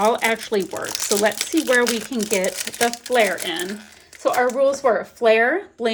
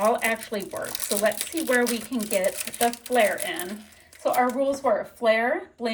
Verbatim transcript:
all actually work. So let's see where we can get the flare in. So our rules were flare, blink,